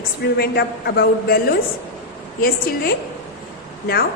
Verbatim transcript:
experiment about balloons. Yes, children. Now